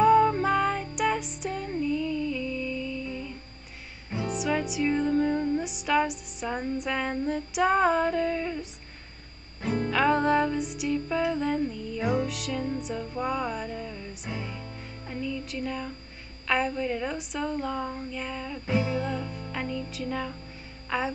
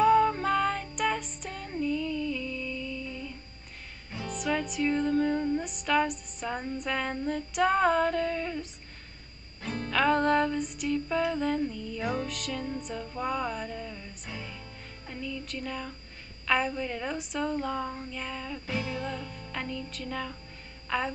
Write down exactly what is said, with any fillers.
For my destiny, swear to the moon, the stars, the sons, and the daughters, our love is deeper than the oceans of waters. Hey, I need you now, I've waited oh so long. Yeah, baby love, I need you now.